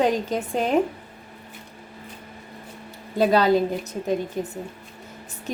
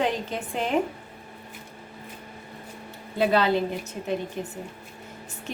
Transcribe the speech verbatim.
तरीके से लगा लेंगे अच्छे तरीके से। इसकी